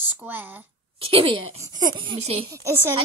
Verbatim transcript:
square. Give me it. Let me see. It's a